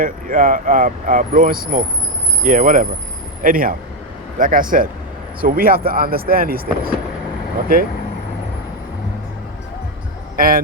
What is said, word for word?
uh, uh, uh, blowing smoke. Yeah, whatever. Anyhow, like I said, so we have to understand these things. Okay? And